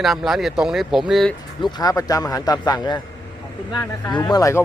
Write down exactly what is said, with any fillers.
แนะนำร้านเนี่ยตรงนี้ผมนี่ลูกค้าประจำอาหารตามสั่งไงขอบคุณมากนะครับอยู่เมื่อไหร่ก็